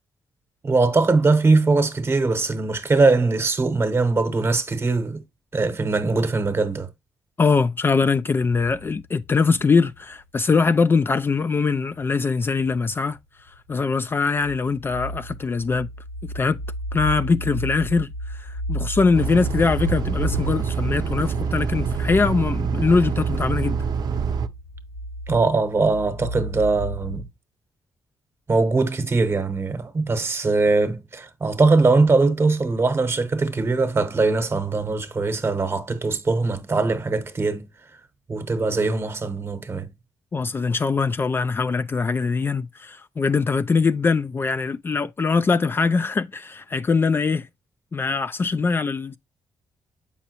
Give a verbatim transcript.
واعتقد ده فيه فرص كتير، بس المشكلة ان السوق مليان برضو ناس كتير آه، في المج... موجودة في المجال ده. اه مش هقدر انكر ان التنافس كبير، بس الواحد برضو انت عارف المؤمن ليس الانسان الا ما سعى. نسأل الله سبحانه، يعني لو انت اخدت بالاسباب اجتهدت ربنا بيكرم في الاخر. بخصوصا ان في ناس كتير على فكره بتبقى بس مجرد سمات ونفخ وبتاع، لكن في الحقيقه هم النولج بتاعتهم تعبانه جدا. اه اه اعتقد ده موجود كتير يعني. بس آه، اعتقد لو انت قدرت توصل لواحدة من الشركات الكبيرة فهتلاقي ناس عندها نولج كويسة، لو حطيت وسطهم هتتعلم حاجات كتير وتبقى زيهم احسن منهم كمان. واصل ان شاء الله، ان شاء الله انا هحاول اركز على حاجه زي دي. وبجد انت فدتني جدا، ويعني لو لو انا طلعت بحاجه هيكون ان انا ايه، ما احصرش دماغي على